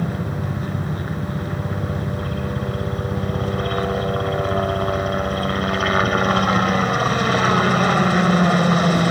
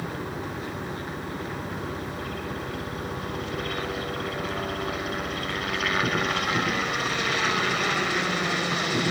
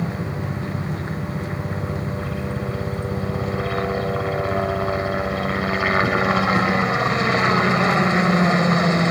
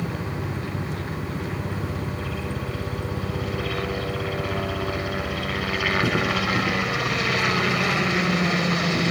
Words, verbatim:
(no speech)